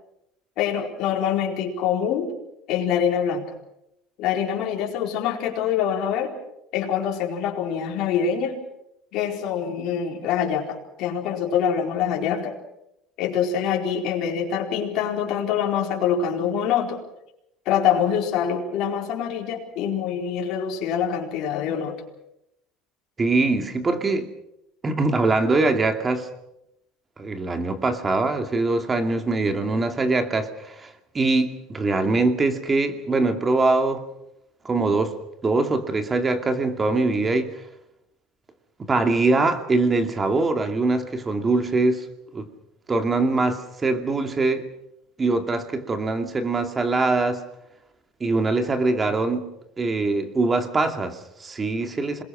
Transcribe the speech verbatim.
pero normalmente común es la harina blanca. La harina amarilla se usa más que todo, y lo van a ver, es cuando hacemos las comidas navideñas, que son mmm, las hallacas. Digamos que nosotros le hablamos las hallacas. Entonces allí, en vez de estar pintando tanto la masa, colocando un onoto, tratamos de usar la masa amarilla y muy reducida la cantidad de onoto. Sí, sí, porque hablando de hallacas, el año pasado, hace dos años, me dieron unas hallacas y realmente es que, bueno, he probado como dos, dos o tres hallacas en toda mi vida y varía el del sabor. Hay unas que son dulces, tornan más ser dulce, y otras que tornan ser más saladas, y unas les agregaron eh, uvas pasas. Sí, se les